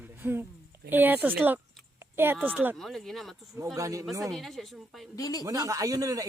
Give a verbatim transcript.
Iya tuslok. Iya tuslok. Mo lagi na matuslok. Mo gani no. Dili. Mo na ayun na na